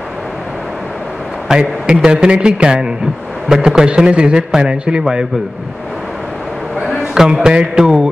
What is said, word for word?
I, it definitely can, but the question is, is it financially viable compared to